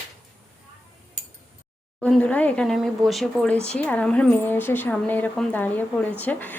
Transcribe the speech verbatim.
বন্ধুরা এখানে আমি বসে পড়েছি আর আমার মেয়ে এসে সামনে এরকম দাঁড়িয়ে পড়েছে।